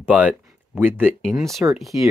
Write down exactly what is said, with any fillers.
but with the insert here,